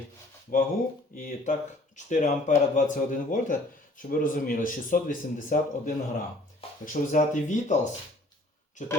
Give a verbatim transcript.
вагу. І так, чотири ампера двадцять один вольт, щоб ви розуміли, шістсот вісімдесят один грам. Якщо взяти Vitals,